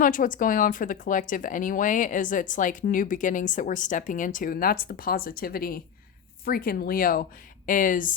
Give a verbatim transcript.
much what's going on for the collective anyway, is it's like new beginnings that we're stepping into, and that's the positivity. Freaking Leo is